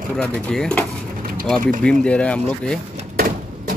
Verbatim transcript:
पूरा देखिए, और अभी बीम दे रहा है हम लोग ये।